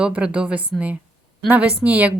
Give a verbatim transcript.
добре до весни. Навесні, як